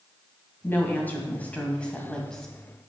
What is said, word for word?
No answer from the sternly set lips.